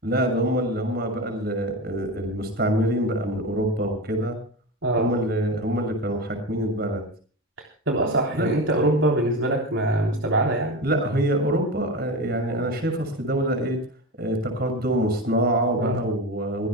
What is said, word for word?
لا، ده هم اللي هم بقى ال- المستعمرين بقى من أوروبا وكده. هم اه. اللي هم اللي كانوا حاكمين البلد. تبقى صح، يعني لا انت اوروبا بالنسبه لك ما مستبعده يعني. لا، هي أوروبا آه، يعني أنا شايف أصل دولة إيه، آه، تقدم وصناعة بقى اه. و-